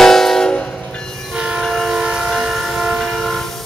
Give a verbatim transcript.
(no speech)